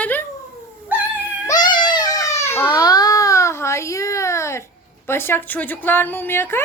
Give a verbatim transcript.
Aa, hayır. Başak, çocuklar mum yakar